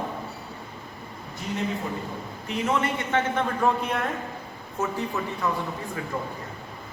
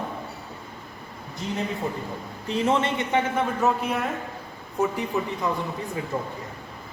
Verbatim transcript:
जी ने भी forty thousand, तीनों ने कितना कितना विड्रॉ किया है, forty forty thousand rupees withdraw किया है।